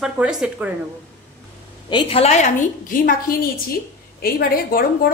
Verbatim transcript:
করে সেট করে নেব। এই থালায় আমি ঘি মাখিয়ে নিয়েছি। এইবারে গরম গরম